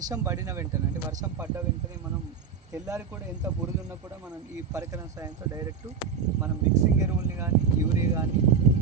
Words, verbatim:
వర్షం పడిన వెంటనే అంటే వర్షం పడ్డ వెంటనే మనం తెల్లారి కూడా ఎంత బురద ఉన్నా కూడా మనం ఈ పరికరం సాయంతో డైరెక్ట్ మనం మిక్సింగ్ ఎరువుల్ని కానీ యూరియా కానీ